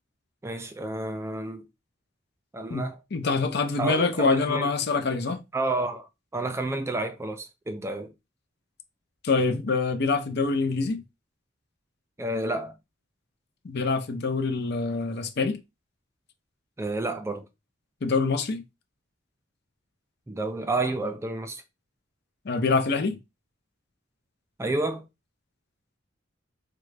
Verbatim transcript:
ماشي. أم... أنا انت هتحط حد في هقول دماغك وبعدين انا خمنت. هسألك عليه، صح؟ اه انا خمنت لعيب خلاص، ابدأ يلا. طيب، آه، بيلعب في الدوري الانجليزي؟ آه لا. بيلعب في الدوري ال- آه، الاسباني؟ آه لا برضه. في الدوري المصري؟ الدوري آه ايوه الدوري المصري. آه، بيلعب في الاهلي؟ ايوه.